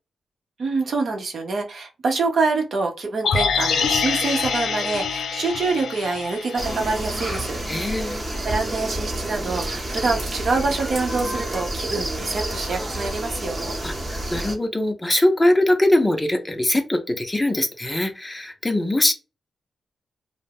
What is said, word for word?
うん、そうなんですよね。場所を変えると気分転換や新鮮さが生まれ、集中力ややる気が高まりやすいです。へえ。ベランダや寝室など、普段と違う場所で運動すると気分もリセットしやすくなりますよ。あ、なるほど。場所を変えるだけでもリレリセットってできるんですね。でももし